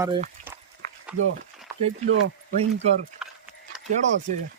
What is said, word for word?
મારે જો કેટલો ભયંકર ચેડો છે.